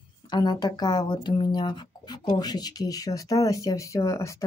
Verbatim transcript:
Она такая вот у меня в ковшечке еще осталась. Я все оставляю.